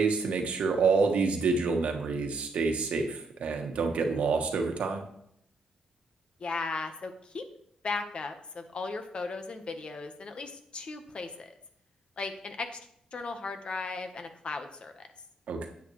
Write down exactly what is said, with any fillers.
to make sure all these digital memories stay safe and don't get lost over time? Yeah, so keep backups of all your photos and videos in at least two places, like an external hard drive and a cloud service. Okay.